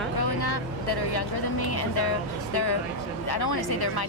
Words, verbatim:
growing up that are younger than me, and they're they're I don't want to say they're my